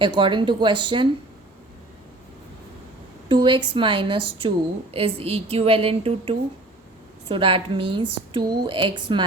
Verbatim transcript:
According to question, two x minus two is equivalent to two. So that means two x minus